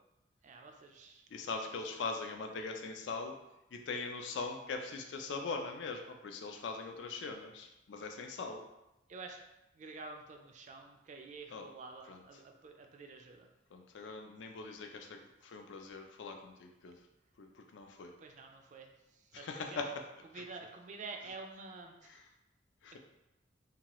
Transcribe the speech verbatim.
É, vocês... E sabes que eles fazem a manteiga sem sal e têm noção que é preciso ter sabor, não é mesmo? Por isso eles fazem outras cenas, mas é sem sal. Eu acho que gregavam-me todo no chão, caía e rolava oh, a, a, a pedir ajuda. Pronto, agora nem vou dizer que esta foi um prazer falar contigo, Pedro, porque não foi. Pois não, não foi. Comida, comida é uma...